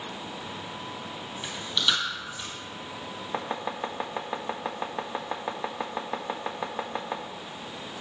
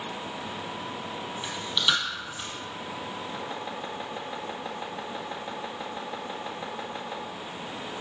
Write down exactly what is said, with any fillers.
(no speech)